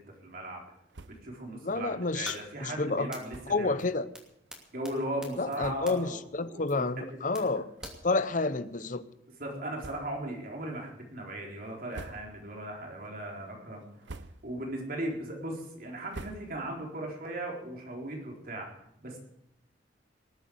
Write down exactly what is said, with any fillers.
في الملعب، بتشوفه نُص لا، لأ، ملعب مش إفادة، في مش حد بيبقى بيلعب لسه بقوة جري، كده. جو اللي هو لأ، اللي هو مش مصارعة بادخل آه، طارق حامد بالضبط. بالضبط، أنا بصراحة عمري عمري ما حبيت النوعية دي، ولا طارق حامد ولا ح ولا أكرم، وبالنسبة لي بص بُص، يعني حمدي فتحي كان عنده كورة شوية وشويط وبتاع، بس